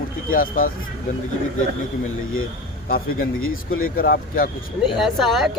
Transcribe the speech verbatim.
मूर्ति के आसपास गंदगी भी देखने को मिल रही है, काफ़ी गंदगी, इसको लेकर आप क्या कुछ नहीं? ऐसा है कि